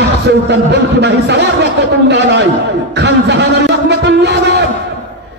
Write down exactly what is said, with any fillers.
সুলতান বলকুনা ইসালাম রাহমাতুল্লাহ আলাইহি খান জাহানারী রাহমাতুল্লাহ আলাইহি